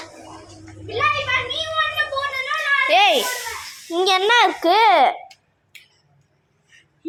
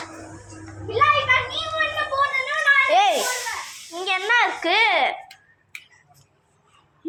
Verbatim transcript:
ஏய் இங்க என்ன இருக்கு?